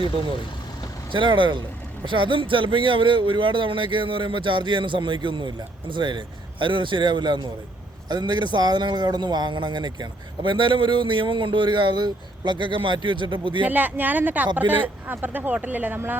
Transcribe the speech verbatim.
കിട്ടുമെന്ന് പറയും ചില കടകളിൽ. പക്ഷെ അതും ചിലപ്പോൾ അവർ ഒരുപാട് തവണയൊക്കെ എന്ന് പറയുമ്പോൾ ചാർജ് ചെയ്യാനും സമ്മതിക്കൊന്നുമില്ല. മനസ്സിലായില്ലേ? അവർ ശരിയാവില്ല എന്ന് പറയും. അതെന്തെങ്കിലും സാധനങ്ങളൊക്കെ അവിടെ നിന്ന് വാങ്ങണം, അങ്ങനെയൊക്കെയാണ്. അപ്പോൾ എന്തായാലും ഒരു നിയമം കൊണ്ടുവരിക, അത് പ്ലഗൊക്കെ മാറ്റി വെച്ചിട്ട് പുതിയ. ഞാൻ എന്നിട്ട് അപ്പുറത്തെ അപ്പുറത്തെ ഹോട്ടലില്ല, നമ്മൾ